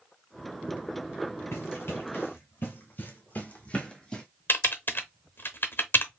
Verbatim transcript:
(no speech)